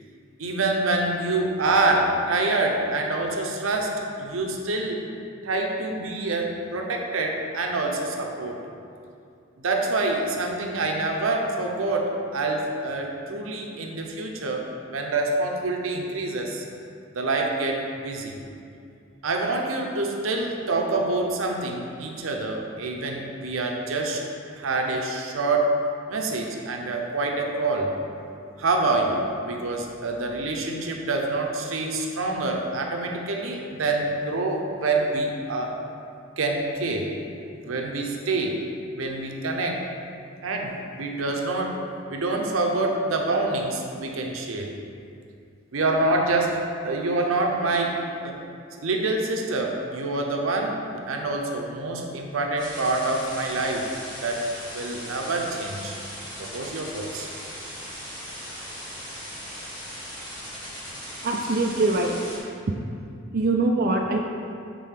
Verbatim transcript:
Even when you are tired and also stressed, you still try to be uh, protected and also support. That's why something I never forgot I'll uh, truly in the future when responsibility increases, the life get busy. I want you to still talk about something each other even we are just had a short message and uh, quite a call. How are you? Because uh, the relationship does not stay stronger automatically than grow when we uh, can care, when we stay, when we connect, and we does not we don't forget the boundings we can share. We are not just, uh, you are not my uh, little sister. You are the one and also most important part of my life that will never change. What was your thoughts? Absolutely right. You know what? I